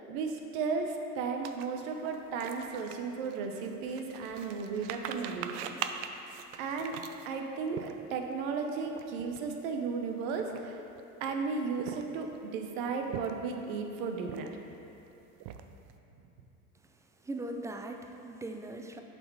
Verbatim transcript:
We still spend most of our time searching for recipes and movie recommendations. And I think technology gives us the universe and we use it to decide what we eat for dinner. You know that dinner